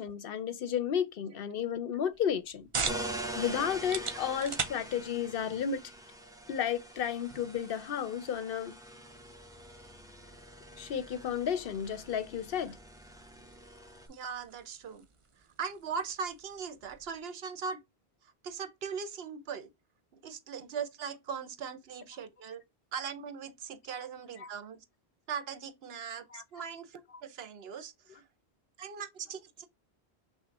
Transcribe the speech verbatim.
and decision making and even motivation. Without it, all strategies are limited, like trying to build a house on a shaky foundation, just like you said. Yeah, that's true. And what's striking is that solutions are deceptively simple. It's li- just like constant sleep schedule, alignment with circadian rhythms, strategic naps, mindful define use, and mastery